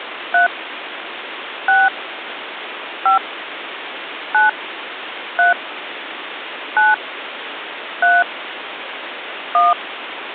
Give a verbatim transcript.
(no speech)